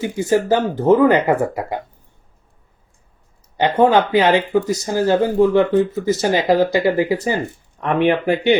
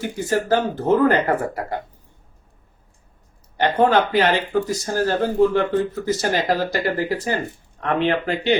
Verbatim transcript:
পিসের দাম ধরুন এক হাজার টাকা। এখন আপনি আরেক প্রতিষ্ঠানে যাবেন, বলবো আপনি ওই প্রতিষ্ঠানে এক হাজার টাকা দেখেছেন, আমি আপনাকে